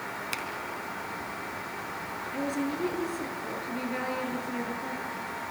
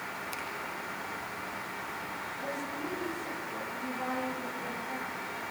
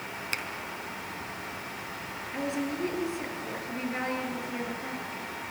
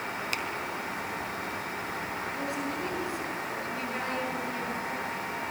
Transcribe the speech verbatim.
I was immediately sensible to be valued in every part.